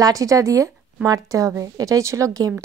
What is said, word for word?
লাঠিটা দিয়ে মারতে হবে, এটাই ছিল গেম।